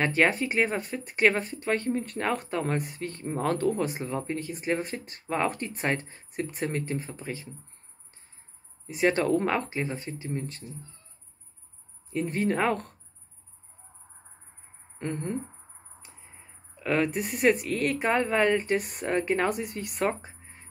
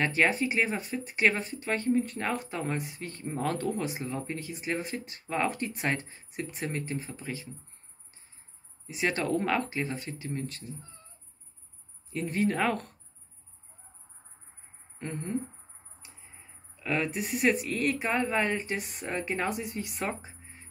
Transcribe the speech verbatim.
Ja, der für Clever Fit. Clever Fit war ich in München auch damals, wie ich im A und O-Hostel war, bin ich ins Clever Fit. War auch die Zeit, siebzehn mit dem Verbrechen. Ist ja da oben auch Clever Fit in München. In Wien auch. Mhm. Äh, das ist jetzt eh egal, weil das äh, genauso ist, wie ich sag.